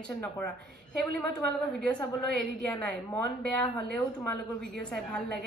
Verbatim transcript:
tension নকৰা সেই বুলি মই তোমালোকৰ ভিডিও চাবলৈ এৰি দিয়া নাই মন বেয়া হলেও তোমালোকৰ ভিডিও চাই ভাল লাগে